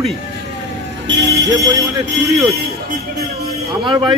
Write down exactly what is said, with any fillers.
চুরি যে পরিমাণে চুরি হচ্ছে আমার বাড়ি